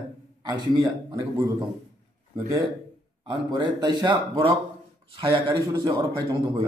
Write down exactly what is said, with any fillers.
ang simiya mana ko buibo tong ngate an pore taisa borok saya kari sudah se or phai tong tong boy